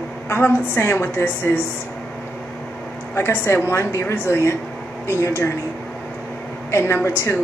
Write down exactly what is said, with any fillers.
all I'm saying with this is, like I said, one, be resilient in your journey. And number two,